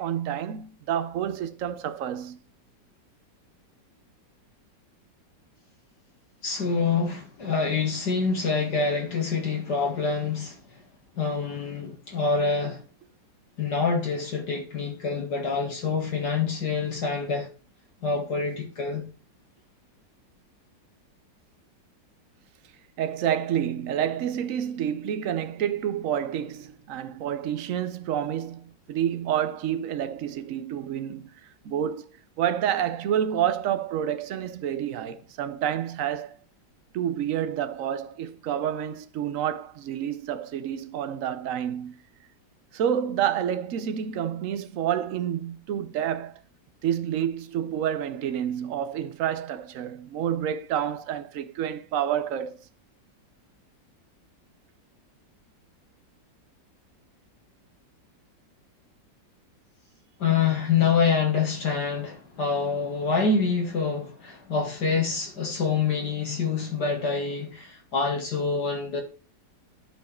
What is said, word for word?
on time, the whole system suffers. So uh, it seems like electricity problems um, are uh, not just technical but also financial and uh, political. Exactly. Electricity is deeply connected to politics, and politicians promise free or cheap electricity to win votes, but the actual cost of production is very high, sometimes has to bear the cost if governments do not release subsidies on the time. So the electricity companies fall into debt. This leads to poor maintenance of infrastructure, more breakdowns, and frequent power cuts. Uh, now I understand uh, why we uh, uh, face so many issues, but I also wonder